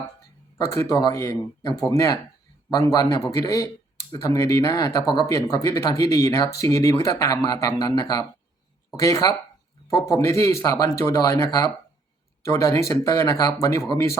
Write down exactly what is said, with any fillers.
ก็คือตัวเราเองอย่างผมเนี่ยบางวันเนี่ยผมคิดว่าเอ๊ะจะทำยังไงดีนะแต่พอก็เปลี่ยนความคิดไปทางที่ดีนะครับสิ่งดีๆมันก็จะตามมาตามนั้นนะครับโอเคครับพบผมในที่สถาบันโจดอยนะครับโจดอยเทรนนิ่งเซ็นเตอร์นะครับวันนี้ผมก็มีส